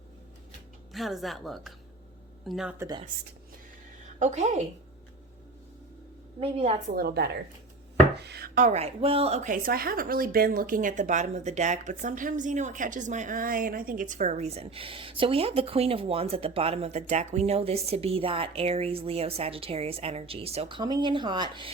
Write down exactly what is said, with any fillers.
How does that look? Not the best. Okay. Maybe that's a little better. All right, well, okay, so I haven't really been looking at the bottom of the deck, but sometimes, you know, it catches my eye, and I think it's for a reason. So we have the Queen of Wands at the bottom of the deck. We know this to be that Aries, Leo, Sagittarius energy. So coming in hot,